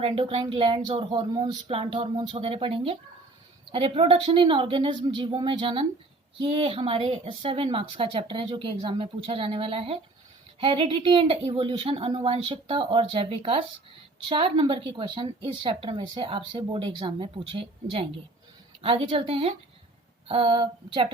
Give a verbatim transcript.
Endocrine glands और hormones, plant hormones वगैरह पढ़ेंगे। रिप्रोडक्शन इन ऑर्गेनिज्म, जीवों में जनन, ये हमारे सेवन मार्क्स का चैप्टर है जो कि एग्जाम में पूछा जाने वाला है। हेरिडिटी एंड इवोल्यूशन, अनुवांशिकता और जैव विकास, चार नंबर के क्वेश्चन इस चैप्टर में से आपसे बोर्ड एग्जाम में पूछे जाएंगे। आगे चलते हैं चैप्टर